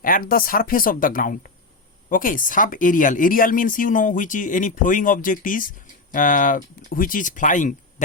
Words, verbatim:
at the surface of the ground. Okay, subaerial. Aerial means you know which any flowing object is uh, which is flying.